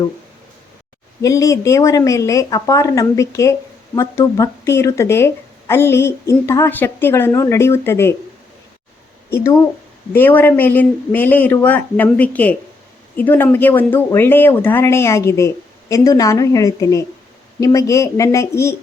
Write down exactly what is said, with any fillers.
ಎಲ್ಲಿ ದೇವರ ಮೇಲೆ ಅಪಾರ ನಂಬಿಕೆ ಮತ್ತು ಭಕ್ತಿ ಇರುತ್ತದೆ ಅಲ್ಲಿ ಇಂತಹ ಶಕ್ತಿಗಳನ್ನು ನಡೆಯುತ್ತದೆ. ಇದು ದೇವರ ಮೇಲಿನ ಮೇಲೆ ಇರುವ ನಂಬಿಕೆ. ಇದು ನಮಗೆ ಒಂದು ಒಳ್ಳೆಯ ಉದಾಹರಣೆಯಾಗಿದೆ ಎಂದು ನಾನು ಹೇಳುತ್ತೇನೆ. ನಿಮಗೆ ನನ್ನ ಈ